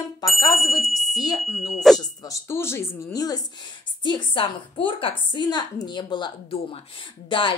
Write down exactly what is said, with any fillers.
показывать все новшества, что же изменилось с тех самых пор, как сына не было дома. Далее.